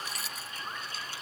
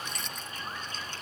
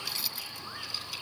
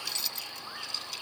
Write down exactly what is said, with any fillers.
(no speech)